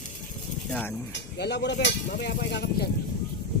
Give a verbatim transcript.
Yan. Gala mo na, Bert. Mamaya pa ikakapit yan.